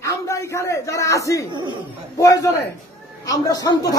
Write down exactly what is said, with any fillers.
আমরা এখানে যারা আছি প্রয়োজনে আমরা শান্ত